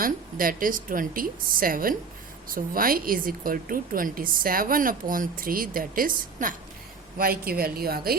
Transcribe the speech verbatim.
one, that is twenty-seven. So y is equal to twenty-seven upon three, that is nine. Y की value आ गई